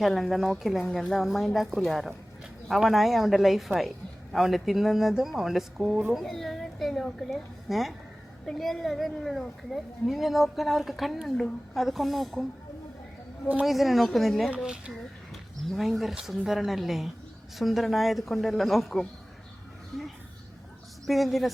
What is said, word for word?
കിളണ്ട നോക്കില്ലെങ്കിൽ എന്താ അവൻ മൈൻഡാക്കൂല ആരോ. അവനായി അവൻ്റെ ലൈഫായി, അവൻ്റെ തിന്നുന്നതും അവൻ്റെ സ്കൂളും. ഏ നിന്നെ നോക്കാൻ അവർക്ക് കണ്ണുണ്ടോ? അതൊക്കെ നോക്കും. മൊയ്സിനെ നോക്കുന്നില്ലേ? ഭയങ്കര സുന്ദരനല്ലേ? സുന്ദരനായത് കൊണ്ടെല്ലാം നോക്കും. പിന്നെ എന്തിനാ